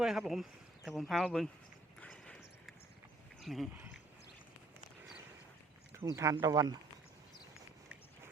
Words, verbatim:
ด้วยครับผมแต่ผมพามาเบิ้งนี่ทุ่งทานตะวัน